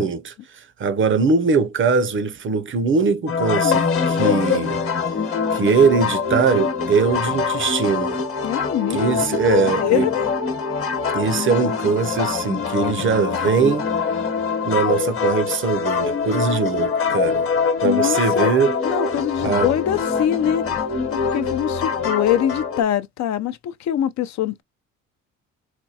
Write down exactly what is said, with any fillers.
muito. Agora, no meu caso, ele falou que o único câncer que, que é hereditário é o de intestino. Esse é, esse é um câncer assim, que ele já vem na nossa corrente sanguínea. Coisa de louco, cara. Pra você ver. Não, coisa de doida assim, né? Porque vamos supor, é hereditário, tá? Mas por que uma pessoa